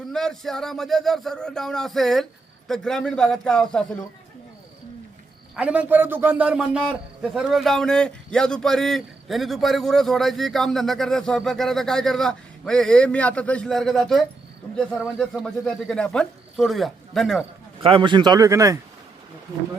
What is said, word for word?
जुन्नर शहरामध्ये जर server down असेल तर ग्रामीण भागात काय अवस्था असेल? आणि मग परत दुकानदार म्हणणार ते सर्व्हर डाऊन आहे, या दुपारी त्यांनी दुपारी गुरं सोडायची, काम धंदा करायचा, स्वयंपाक करायचा, काय करता. म्हणजे हे मी आता तहसीलदारकडे जातोय, तुमच्या सर्वांच्या समस्या त्या ठिकाणी आपण सोडूया. धन्यवाद. काय मशीन चालू आहे की नाही?